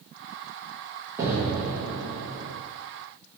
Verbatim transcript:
(no speech)